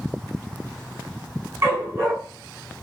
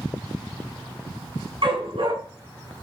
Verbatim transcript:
(no speech)